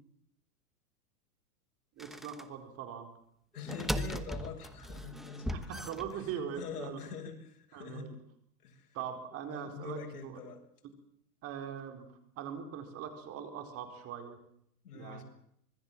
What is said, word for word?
ايش ناخذ طبعا خلاص ايوه. طب انا دورك اسالك انت سؤال. بقى. آه انا ممكن اسالك سؤال اصعب شويه ماشي. يعني.